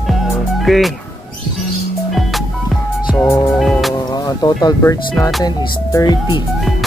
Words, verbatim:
Okay. So, ang total birds natin is thirty.